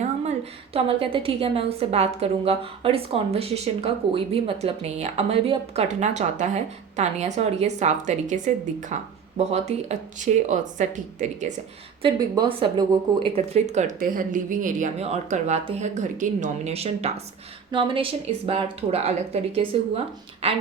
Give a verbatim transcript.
अमल, तो अमल कहते हैं ठीक है मैं उससे बात करूँगा। और इस कॉन्वर्सेशन का कोई भी मतलब नहीं है, अमल भी अब कटना चाहता है तानिया से और ये साफ तरीके से दिखा, बहुत ही अच्छे और सटीक तरीके से। फिर बिग बॉस सब लोगों को एकत्रित करते हैं लिविंग एरिया में और करवाते हैं घर के नॉमिनेशन टास्क। नॉमिनेशन इस बार थोड़ा अलग तरीके से हुआ एंड